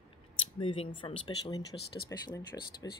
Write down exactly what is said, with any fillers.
moving from special interest to special interest was